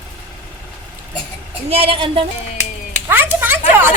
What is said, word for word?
എന്താണ്